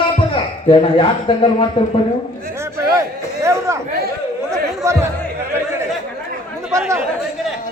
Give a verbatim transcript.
ಏನ ಯಾಕೆ ದಂಗಲ್ ಮಾಡ್ತಾರಪ್ಪ ನೀವು?